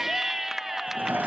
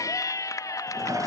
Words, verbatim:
(no speech)